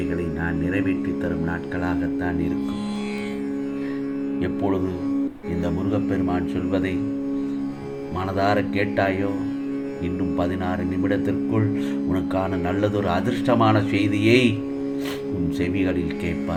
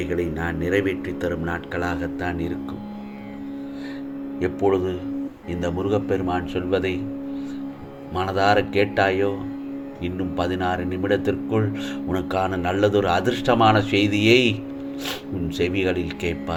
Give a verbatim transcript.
இவைகளை நான் நிறைவேற்றி தரும் நாட்களாகத்தான் இருக்கும். எப்பொழுது இந்த முருகப்பெருமான் சொல்வதை மனதார கேட்டாயோ, இன்னும் பதினாறு நிமிடத்திற்குள் உனக்கான நல்லதொரு அதிர்ஷ்டமான செய்தியை உன் செவிகளில் கேட்பாய்.